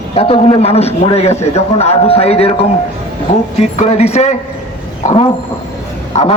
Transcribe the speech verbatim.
এতগুলো মানুষ মরে গেছে। যখন আবু সাঈদ এরকম বুক চিৎ করে দিছে, খুব আমার